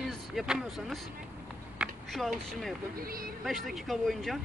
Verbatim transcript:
Yapamıyorsanız şu alıştırma yapın. beş dakika boyunca